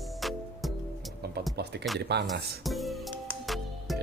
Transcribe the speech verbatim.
tempat plastiknya jadi panas.